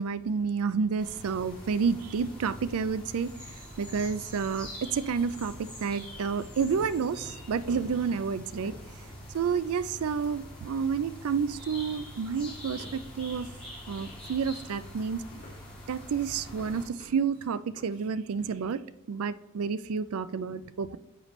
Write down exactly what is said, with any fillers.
Inviting me on this uh, very deep topic, I would say, because uh, it's a kind of topic that uh, everyone knows, but everyone avoids, right? So, yes, uh, uh, when it comes to my perspective of uh, fear of death, means death is one of the few topics everyone thinks about, but very few talk about open.